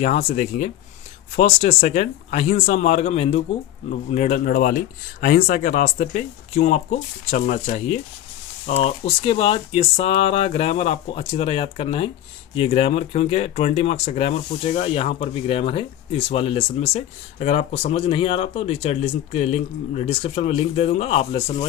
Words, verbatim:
यहाँ से देखेंगे फर्स्ट है सेकंड, अहिंसा मार्गम एंदुकु नडवाली, अहिंसा के रास्ते पे क्यों आपको चलना चाहिए। और उसके बाद ये सारा ग्रामर आपको अच्छी तरह याद करना है। ये ग्रामर क्योंकि ट्वेंटी मार्क्स का ग्रामर पूछेगा, यहाँ पर भी ग्रामर है इस वाले लेसन में से। अगर आपको समझ नहीं आ रहा तो नीचे लिंक डिस्क्रिप्शन में लिंक दे दूंगा, आप लेसन